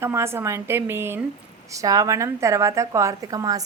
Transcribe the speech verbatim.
కార్తీక మాసం అంటే మెయిన్ శ్రావణం తర్వాత కార్తీక మాసం